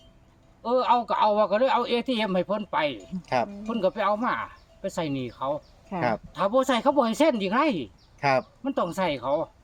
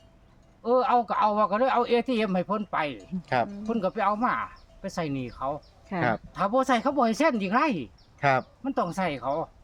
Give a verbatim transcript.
เออเอาก็เอาว่าก็เลยเอา เอ ที เอ็ม ให้เพิ่นไป ครับ เพิ่นก็ไปเอามาไปใส่หนี้เขา ครับ ถ้าบ่ใส่เขาบ่ให้เซ็นอีกไร ครับ มันต้องใส่เขา